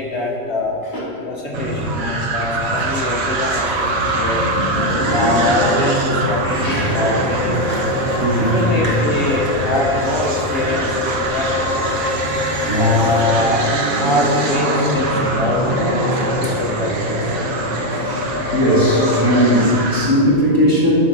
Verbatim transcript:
that uh, presentation is uh, only uh, this is completely important. Even if we have no experience with that, uh, our brains should have. Yes, and simplification